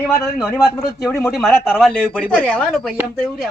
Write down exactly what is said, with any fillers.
વાત હતી, નાની વાતમાં તો કેવડી મોટી મારા તરવાર લેવી પડી. રહેવાનું ભાઈ, એમ તો એવું